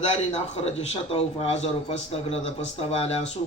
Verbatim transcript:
ذارين أخرج شطه فعزر فاستغلظ فاستوى على سوقه